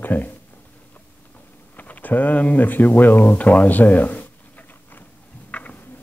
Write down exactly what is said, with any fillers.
Okay. Turn, if you will, to Isaiah.